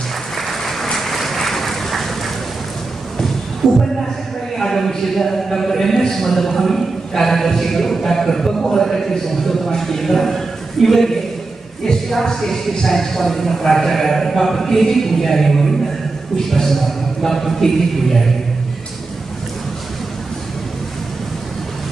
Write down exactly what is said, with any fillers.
उपन्यासकारी आगामी doctor M S Madanmohan ಕಾರ್ಯದರ್ಶಿಗಳು doctor ಪಂಪುಮರಕಟ್ಟಿ ಸಂಶೋಧನಾ ಕೇಂದ್ರ ಇವರಿಗೆ S class S T science ಕಾಲೇಜಿನ ಪ್ರಾಚಾರ್ಯರಾದ ಡಾಕ್ಟರ್ ಕೆ ಜಿ ಪೂಜಾರಿ ಅವರಿಂದ ಪುಷ್ಪ ಸಮರ್ಪಣೆ. Doctor K G Poojary.